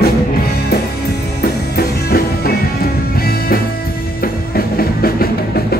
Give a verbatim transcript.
(no speech)